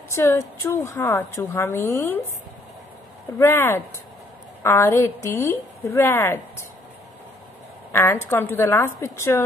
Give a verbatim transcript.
Chuha. Chuha means rat. R A T, rat. And come to the last picture.